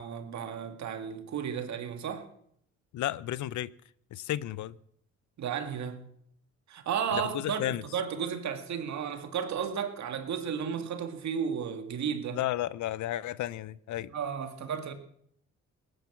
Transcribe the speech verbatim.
ب- بتاع الكوري ده تقريبا، صح؟ لا، بريزون بريك السجن بقول. ده انهي ده؟ اه ده اه، في الجزء افتكرت الخامس. افتكرت الجزء بتاع السجن. اه انا فكرت قصدك على الجزء اللي هم اتخطفوا فيه جديد ده. لا لا لا، دي حاجة تانية دي، ايوه. اه افتكرت.